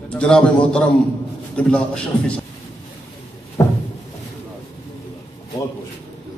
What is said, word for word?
जनाब मोहतरम क़िबला अशरफी